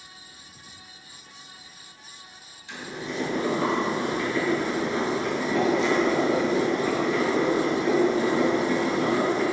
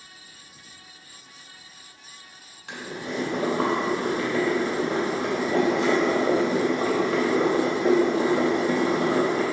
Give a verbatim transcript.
(no speech)